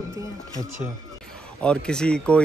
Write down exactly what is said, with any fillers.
अच्छा, और किसी को